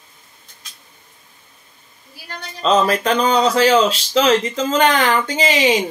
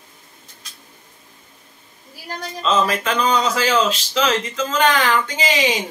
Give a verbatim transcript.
Hindi naman yan. Oh, may tanong ako sa'yo. Shh, toy, dito muna. Ang tingin.